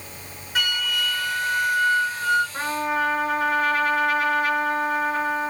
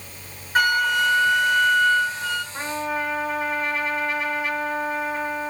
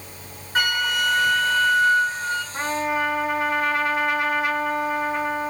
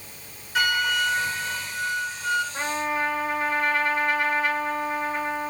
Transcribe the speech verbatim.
(no speech)